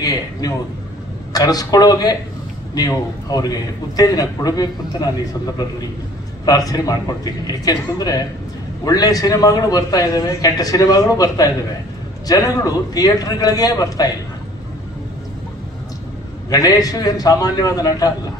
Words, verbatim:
ನೀವು ಕರೆಸ್ಕೊಳ್ಳೋಗೆ ನೀವು ಅವರಿಗೆ ಉತ್ತೇಜನ ಕೊಡಬೇಕು ಅಂತ ನಾನು ಈ ಸಂದರ್ಭದಲ್ಲಿ ಪ್ರಾರ್ಥನೆ ಮಾಡ್ಕೊಳ್ತೀನಿ. ಏಕೆಂತಂದರೆ ಒಳ್ಳೆಯ ಸಿನಿಮಾಗಳು ಬರ್ತಾ ಇದ್ದಾವೆ, ಕೆಟ್ಟ ಸಿನಿಮಾಗಳು ಬರ್ತಾ ಇದ್ದಾವೆ. ಜನಗಳು ಥಿಯೇಟರ್ಗಳಿಗೆ ಬರ್ತಾ ಇಲ್ಲ. ಗಣೇಶ್ ಏನು ಸಾಮಾನ್ಯವಾದ ನಟ ಅಲ್ಲ.